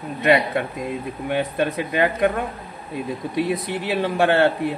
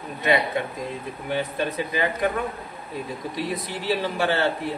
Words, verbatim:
Drag करते हैं। ये देखो मैं इस तरह से ड्रैग कर रहा हूँ, ये देखो तो ये सीरियल नंबर आ जाती है।